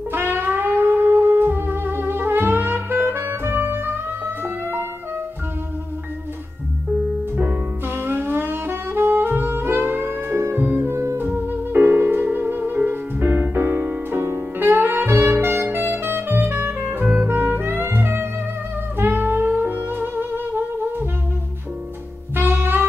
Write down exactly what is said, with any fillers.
(no speech)